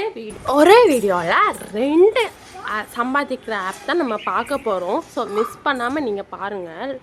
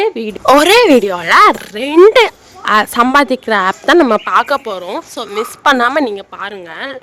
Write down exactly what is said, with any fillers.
ஒரே வீடியோவில் ரெண்டு சம்பாதிக்கிற ஆப் தான் நம்ம பார்க்க போகிறோம். ஸோ மிஸ் பண்ணாமல் நீங்கள் பாருங்கள்.